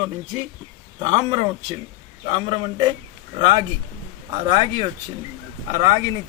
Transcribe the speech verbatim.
నుంచి తామ్రం వచ్చింది. తామ్రం అంటే రాగి. ఆ రాగి వచ్చింది. ఆ రాగిని